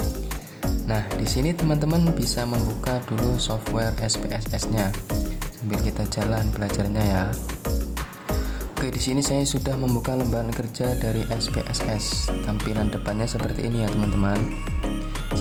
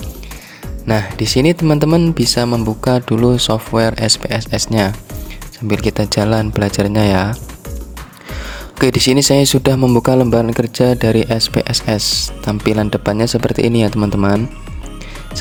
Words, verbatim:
Nah, di sini teman-teman bisa membuka dulu software S P S S-nya sambil kita jalan belajarnya ya. Oke, di sini saya sudah membuka lembaran kerja dari S P S S. Tampilan depannya seperti ini ya teman-teman.